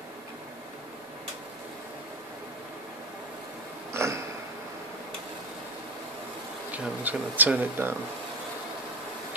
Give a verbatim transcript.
Okay, I'm just going to turn it down.